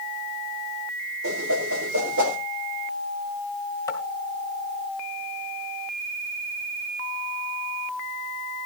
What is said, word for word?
(no speech)